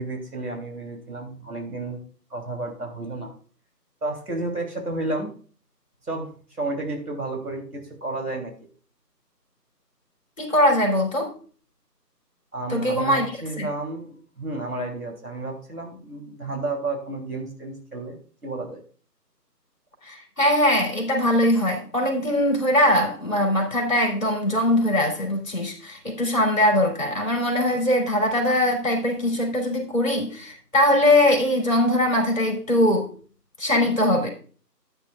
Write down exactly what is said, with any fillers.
ছিলি, আমিও বিজি ছিলাম। অনেকদিন কথাবার্তা হইল না। তো আজকে যেহেতু একসাথে হইলাম, চল সময়টাকে একটু ভালো করে কিছু করা যায় নাকি? কি করা যায় বলতো? আম তোর কি আমি কোনো আইডিয়া আছে? ভাবছিলাম হুম, আমার আইডিয়া আছে। আমি ভাবছিলাম উম ধাঁধা বা কোনো গেমস-টেমস খেললে কি বলা যায়? হ্যাঁ হ্যাঁ, এটা ভালোই হয়। অনেকদিন ধইরা মা- মাথাটা একদম জং ধরে আছে বুঝছিস। একটু শান দেওয়া দরকার। আমার মনে হয় যে ধাঁধা টাদা টাইপের কিছু একটা যদি করি, তাহলে এই জং ধরা মাথাটা একটু শানিত হবে।